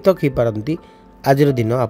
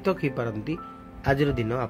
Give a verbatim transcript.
ଏତକ ହେଇପାରନ୍ତି। ଆଜିର ଦିନ